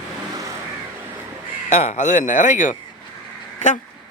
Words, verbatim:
ആ അത് തന്നെ ഇറങ്ങിക്കോ.